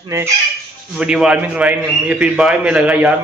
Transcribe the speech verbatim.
ने video warming करवाई नहीं, मुझे फिर बाद में लगा यार